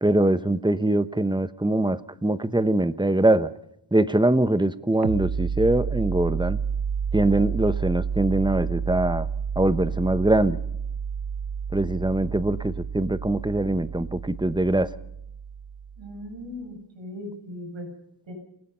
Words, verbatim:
pero es un tejido que no es como más como que se alimenta de grasa. De hecho, las mujeres cuando sí se engordan, tienden, los senos tienden a veces a, a volverse más grandes, precisamente porque eso siempre como que se alimenta un poquito de grasa. Mm, ok, sí, pues te-